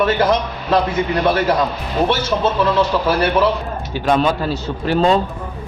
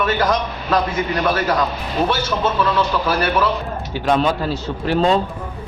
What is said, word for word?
Bagai kaham, na B J P ni bagai kaham. Ubai sampor kono nosto khalai borok. Di Brahma Thani Supremo